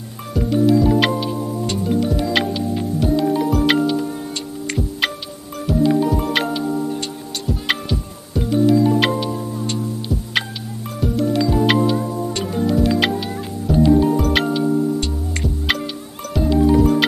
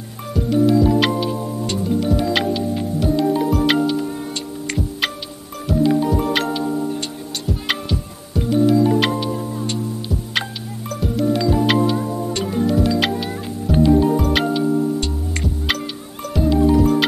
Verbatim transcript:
(no speech)